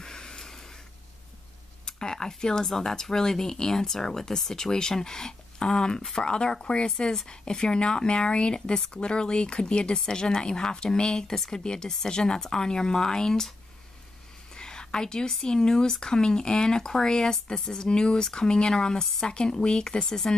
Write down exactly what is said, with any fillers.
I, I feel as though that's really the answer with this situation. Um, for other Aquariuses, if you're not married, this literally could be a decision that you have to make. This could be a decision that's on your mind. I do see news coming in, Aquarius. This is news coming in around the second week. This isn't